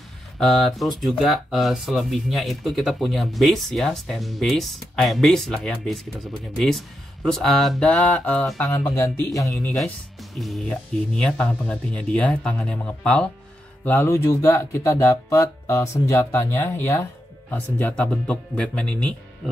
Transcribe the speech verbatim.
Uh, terus juga uh, selebihnya itu kita punya base ya, stand base, eh base lah ya, base kita sebutnya base. Terus ada uh, tangan pengganti yang ini guys, iya ini ya tangan penggantinya dia, tangannya mengepal. Lalu juga kita dapat uh, senjatanya ya, uh, senjata bentuk Batman ini.